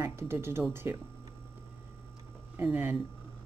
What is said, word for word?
back to digital two. And then